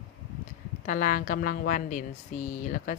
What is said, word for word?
ตารางกำลังวันเด่นสีแล้วก็